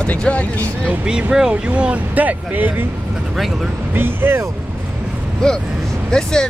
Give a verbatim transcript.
I think Inky, no, be real. You on deck, got baby. That, got the regular. Be ill. Look, they said